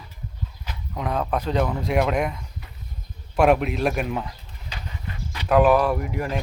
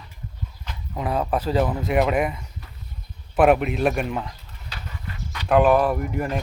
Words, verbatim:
હમણાં પાછું જવાનું છે આપણે પરબડી લગ્નમાં. ચાલો વિડીયોને